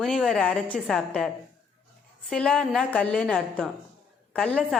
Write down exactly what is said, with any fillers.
முனிவர் அரைச்சி சாப்பிட்டார். சிலான்னா கல்லுன்னு அர்த்தம். கல்லை